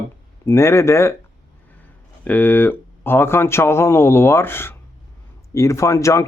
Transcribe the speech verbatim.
Nerede? Ee, Hakan Çalhanoğlu var. İrfan Can